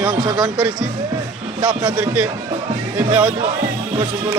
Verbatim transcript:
অংশগ্রহণ করেছি, আপনাদেরকে এই মেয়াদ